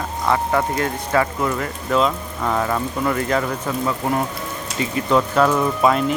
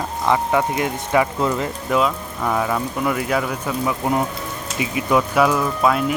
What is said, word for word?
আটটা থেকে স্টার্ট করবে দেওয়া, আর আমি কোনো রিজার্ভেশন বা কোনো টিকিট তৎকাল পাইনি।